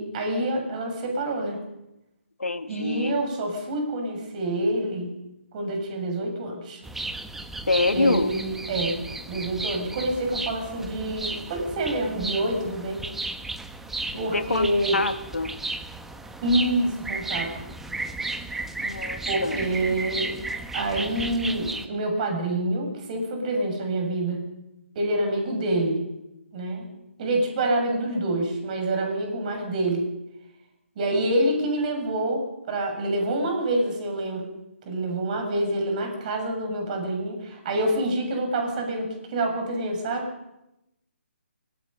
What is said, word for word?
aí ela separou, né? Entendi. E eu só fui conhecer ele quando eu tinha dezoito anos. Sério? É, dezoito anos. Conhecer que eu falo assim de... Conhecer mesmo, de oito, né? Porque... contato. Isso, contato. Porque aí o meu padrinho, que sempre foi presente na minha vida, ele era amigo dele, né? Ele tipo, era amigo dos dois, mas era amigo mais dele. E aí ele que me levou pra... Ele levou uma vez, assim, eu lembro. Que ele levou uma vez ele na casa do meu padrinho. Aí eu fingi que eu não tava sabendo o que que tava acontecendo, sabe?